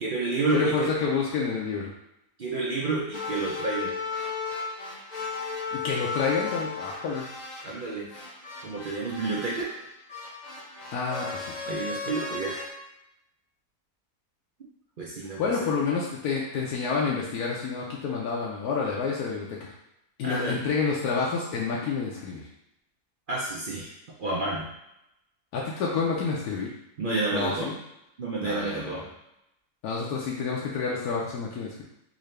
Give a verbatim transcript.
Quiero el libro. ¿Qué fuerza que busquen en el libro? Quiero el libro y que lo traigan. ¿Y que lo traigan? Ájale. Ándale. Como teníamos biblioteca. Ah, sí. Ahí en la escuela, pues ya. Pues sí, no. Bueno, pasa. Por lo menos te, te enseñaban a investigar así, ¿no? Aquí te mandaban, órale, vayas a la biblioteca. Y ah, te entreguen los trabajos en máquina de escribir. Ah, sí, sí. O a mano. ¿A ti te tocó en máquina de escribir? No, ya no me tocó. No me tocó. No, nosotros sí teníamos que entregar los trabajos en máquina de escribir.